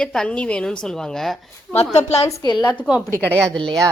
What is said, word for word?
தண்ணி வேணும்னு சொல்லுவாங்க. மற்ற பிளான்ஸ்க்கு எல்லாத்துக்கும் அப்படி கிடையாது இல்லையா?